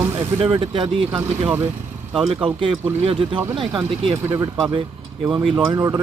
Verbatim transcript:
affidavit ইত্যাদি এখান থেকে হবে, তাহলে কাউকে পুরুলিয়া যেতে হবে না, এখান থেকে এফিডেভিট পাবে এবং এই ল অ্যান্ড অর্ডার